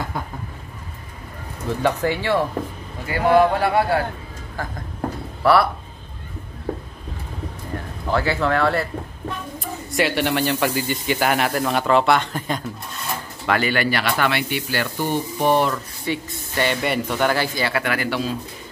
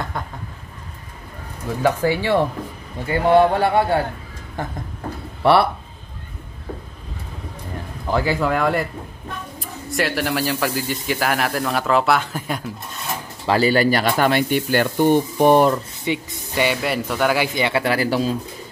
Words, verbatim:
Good luck sa inyo. Huwag kayo mawawala kagad. Po. Okay guys, mamaya ulit. So ito naman yung pagdidiskitahan natin mga tropa. Ayan. Balilan niya kasama yung tipler two, four, six, seven. So tara guys, iakat natin tong